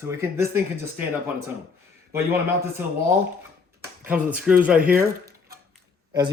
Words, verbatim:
So it can, this thing can just stand up on its own. But you want to mount this to the wall. It comes with the screws right here.